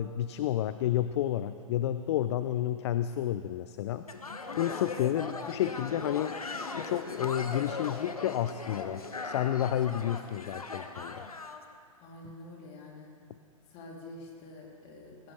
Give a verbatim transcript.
biçim olarak ya yapı olarak ya da doğrudan oyunun kendisi olabilir mesela. Bunu satıyor ve bu şekilde hani birçok e, girişimcilik de aslında var. Sen de daha iyi biliyorsun zaten. Aynen öyle yani. Sadece işte